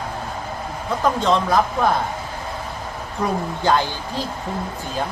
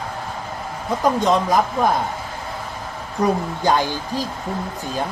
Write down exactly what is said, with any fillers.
เขาต้องยอมรับว่ากลุ่มใหญ่ที่คุมเสียง